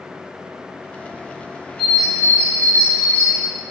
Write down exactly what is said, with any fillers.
(no speech)